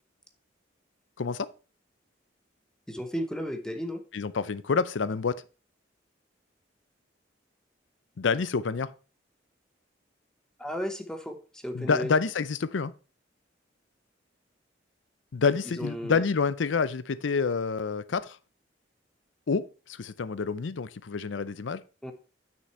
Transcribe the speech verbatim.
Comment ça? Ils ont fait une collab avec Dali, non? Ils ont pas fait une collab, c'est la même boîte. Dali, c'est OpenAI. Ah ouais, c'est pas faux, c'est Da OpenAI. Dali, ça existe plus, hein. Dali, c'est Ils ont Dali, ils l'ont intégré à GPT, heu, quatre. O, parce que c'était un modèle omni, donc il pouvait générer des images. Mmh.